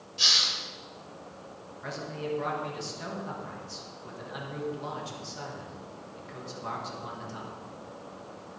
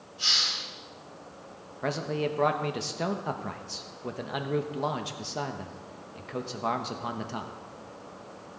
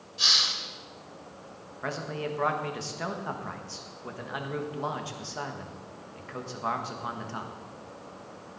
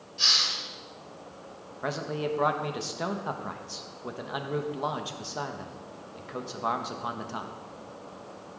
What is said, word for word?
Presently it brought me to stone uprights, with an unroofed lodge beside them, and coats of arms upon the top.